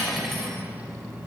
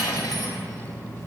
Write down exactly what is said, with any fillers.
(no speech)